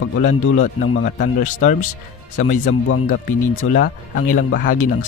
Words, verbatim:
pag-ulan dulot ng mga thunderstorms sa may Zamboanga Peninsula, ang ilang bahagi ng